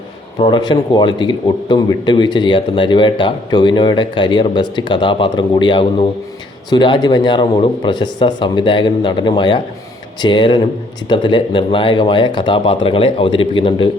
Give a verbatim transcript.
Production ക്വാളിറ്റിയിൽ ഒട്ടും വിട്ടുവീഴ്ച ചെയ്യാത്ത നരിവേട്ട ടൊവിനോയുടെ കരിയർ ബെസ്റ്റ് കഥാപാത്രം കൂടിയാകുന്നു. സുരാജ് വെഞ്ഞാറമൂടും പ്രശസ്ത സംവിധായകനും നടനുമായ ചേരനും ചിത്രത്തിലെ നിർണായകമായ കഥാപാത്രങ്ങളെ അവതരിപ്പിക്കുന്നുണ്ട്.